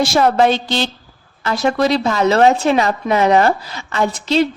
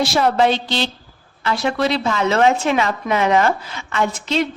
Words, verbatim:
সবাইকে, আশা করি ভালো আছেন আপনারা। আজকের